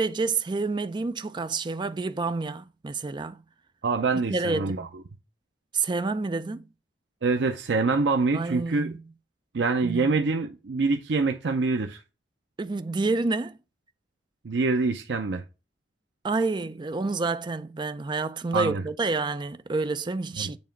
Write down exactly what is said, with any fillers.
Sadece sevmediğim çok az şey var. Biri bamya mesela. Aa, ben Bir de hiç kere sevmem yedim. bamyayı. Sevmem mi dedin? Evet, evet, sevmem bamyayı Ay. çünkü yani Hı. yemediğim bir iki yemekten biridir. Diğeri ne? Diğeri de işkembe. Ay onu zaten ben hayatımda yok Aynen. o da yani öyle söyleyeyim hiç